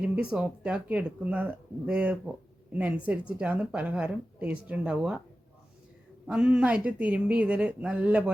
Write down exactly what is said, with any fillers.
ഇരുമ്പി സോഫ്റ്റാക്കി എടുക്കുന്നതിനനുസരിച്ചിട്ടാണ് പലഹാരം ടേസ്റ്റ് ഉണ്ടാവുക. നന്നായിട്ട് തിരുമ്പി ഇതിൽ നല്ല